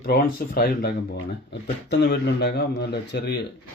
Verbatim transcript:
Prawns fry ഉണ്ടാക്കാൻ പോവാണ്. പെട്ടെന്ന് വീട്ടിലുണ്ടാക്കാം. നല്ല ചെറിയ